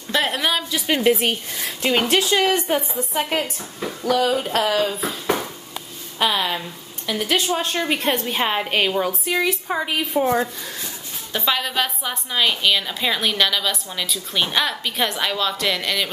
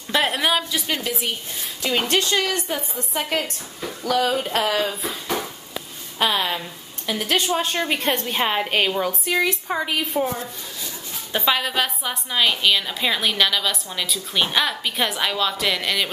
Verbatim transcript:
But, and then I've just been busy doing dishes. That's the second load of, um, in the dishwasher because we had a World Series party for the five of us last night, and apparently none of us wanted to clean up because I walked in and it was